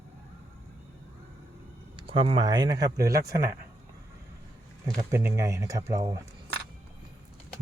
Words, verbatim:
ความหมายนะครับหรือลักษณะนะครับเป็นยังไงนะครับเรา